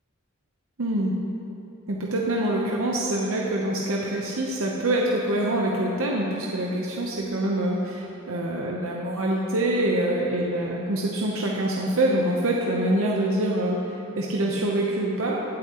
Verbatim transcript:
Mmh. Et peut-être même en l'occurrence, c'est vrai que dans ce cas précis, ça peut être cohérent avec le thème puisque la question c'est quand même, heu heu, la moralité et heu et la conception que chacun s'en fait. Donc en fait, la manière de dire, heu: «Est-ce qu'il a survécu ou pas?»